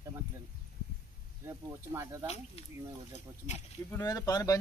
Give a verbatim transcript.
రేపు వచ్చి మాట్లాడదాము. రేపు వచ్చి మాట్లాడదాం. ఇప్పుడు నువ్వేదో పని